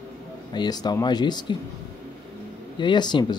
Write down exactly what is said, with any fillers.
Aí está o Magisk. E aí é simples,